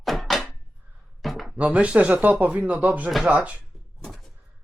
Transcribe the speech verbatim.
No myślę, że to powinno dobrze grzać.